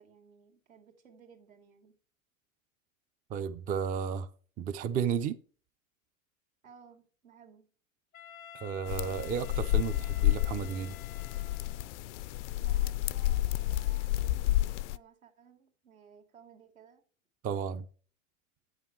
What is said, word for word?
يعني كانت بتشد جدا يعني. طيب آه، بتحب هنيدي؟ اه بحبه. آه، ايه اكتر فيلم بتحبيه لمحمد هنيدي؟ بحب فيلم الناس مثلا، يعني كوميدي كده. طبعا.